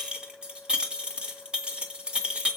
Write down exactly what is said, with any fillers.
(no speech)